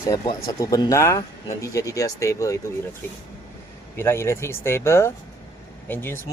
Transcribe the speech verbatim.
Saya buat satu benda nanti jadi dia stable, itu elektrik. Bila elektrik stable, engine semua